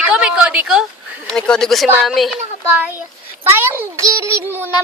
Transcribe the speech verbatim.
Ikaw, may kodi ko? May kodi ko si Mami. Bayang gilid muna.